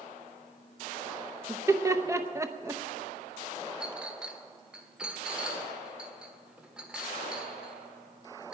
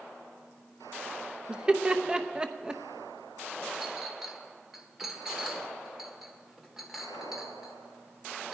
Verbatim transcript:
(no speech)